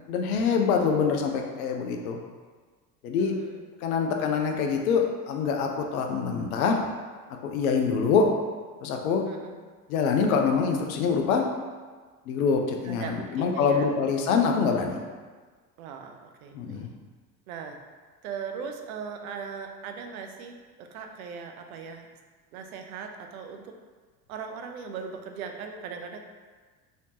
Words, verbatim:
Dan hebat loh bener sampai kayak begitu. Jadi tekanan-tekanan yang kayak gitu enggak aku tolak mentah-mentah, aku iyain dulu, terus aku jalanin kalau memang instruksinya berupa di grup chatting-an. Emang kalau berupa lisan aku nggak berani. Oh, oke. Hmm. Nah, terus uh, ada nggak sih Kak kayak apa ya nasehat atau untuk orang-orang yang baru bekerja kan kadang-kadang